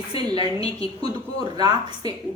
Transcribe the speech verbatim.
से लड़ने की, खुद को राख से